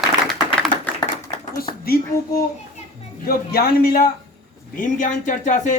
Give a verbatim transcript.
उस दीपू को जो ज्ञान मिला भीम ज्ञान चर्चा से,